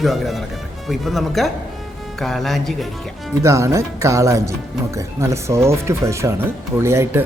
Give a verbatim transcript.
കിടക്കട്ടെ. അപ്പോൾ ഇപ്പം നമുക്ക് കാളാഞ്ചി കഴിക്കാം. ഇതാണ് കാളാഞ്ചി. നോക്ക്, നല്ല സോഫ്റ്റ് ഫ്രഷാണ്. പൊളിയായിട്ട്